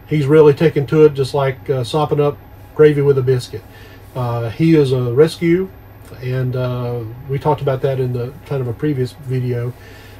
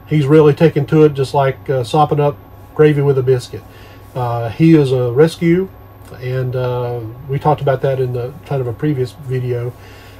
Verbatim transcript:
He's really taken to it just like uh, sopping up gravy with a biscuit. Uh, he is a rescue, and uh, we talked about that in the kind of a previous video.